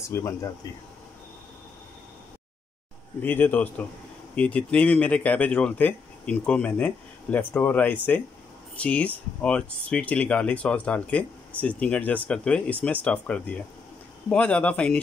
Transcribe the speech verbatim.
भी बन जाती है। लीजिए दोस्तों, ये जितने भी मेरे कैबेज रोल थे इनको मैंने लेफ़्ट ओवर राइस से चीज़ और स्वीट चिली गार्लिक सॉस डाल के सीजनिंग एडजस्ट करते हुए इसमें स्टफ़ कर दिया। बहुत ज़्यादा फाइनिश